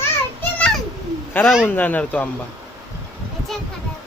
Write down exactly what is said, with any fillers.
खराब होऊन जाणार तो आंबा.